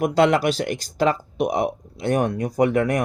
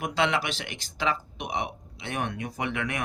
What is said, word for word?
punta lang kayo sa extract to, uh, ayun, yung folder na yun.